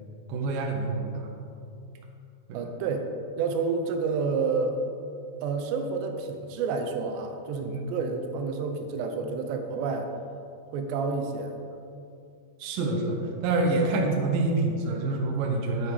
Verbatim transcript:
工作压力会很大。呃，对，对，要从这个呃生活的品质来说啊，就是你个人主观的生活品质来说，我觉得在国外会高一些。是的，是的，但是也看你怎么定义品质了。就是如果你觉得